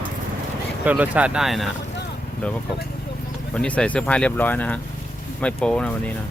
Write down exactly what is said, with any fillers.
เพิ่มรสชาติได้นะโดยประกบวันนี้ใส่เสื้อผ้าเรียบร้อยนะฮะไม่โป๊นะวันนี้นะ